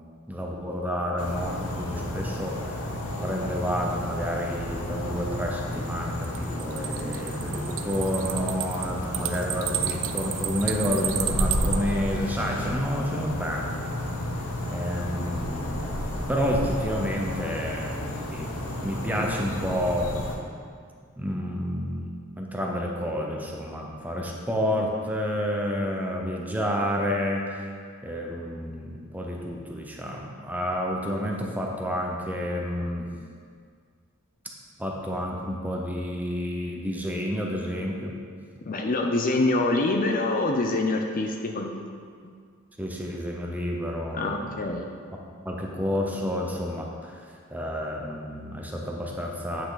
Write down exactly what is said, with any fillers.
lavorare, no? Quindi spesso prendevamo magari da due o tre settimane, capito? Torno, magari vado lì, torno per un mese, vado lì per un altro mese, sai, se no ce non perdo. Ehm, però effettivamente sì, mi piace un po' mh, entrambe le cose, insomma, fare sport, eh, viaggiare, eh, un po' di tutto, diciamo. Uh, ultimamente ho fatto anche mh, fatto anche un po' di disegno, ad esempio. Bello, disegno libero o disegno artistico? Sì, sì, disegno libero. Ah, ok. Qualche corso, insomma, eh, è stato abbastanza